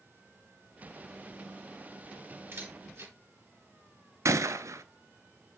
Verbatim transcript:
(no speech)